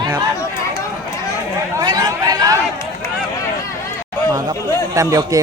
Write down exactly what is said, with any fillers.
นะครับมาครับแต้มเดียวเกม